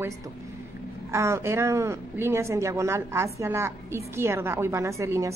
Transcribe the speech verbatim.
Esto uh, eran líneas en diagonal hacia la izquierda, hoy van a ser líneas